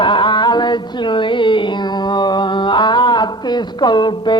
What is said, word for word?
আলেছিলেন আতিস কল্পে